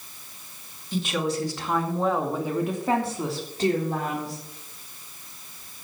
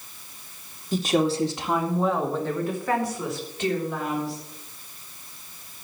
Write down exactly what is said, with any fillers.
He chose his time well when they were defenseless, dear lambs.